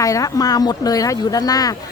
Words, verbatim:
นะมาหมดเลยนะอยู่ด้านหน้า